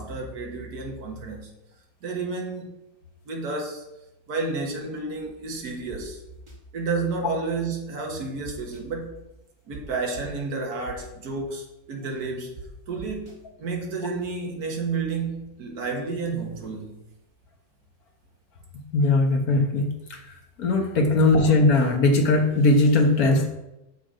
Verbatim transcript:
after creativity and confidence. They remain with us while nation building is serious. It does not always have serious faces, but with passion in their hearts, jokes with their lips, truly makes the journey nation building lively and hopeful. Yeah, definitely. You know, technology and uh, digital digital trans-